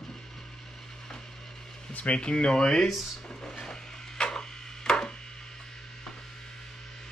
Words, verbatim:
It's making noise.